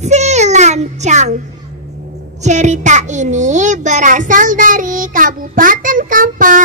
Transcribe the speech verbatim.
Si Lancang. Cerita ini berasal dari Kabupaten Kampar.